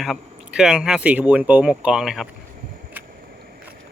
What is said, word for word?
ครับเครื่องห้าสี่ขบูนโปรหมกกองนะครับ